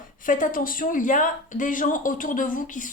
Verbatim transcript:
faites attention, il y a des gens autour de vous qui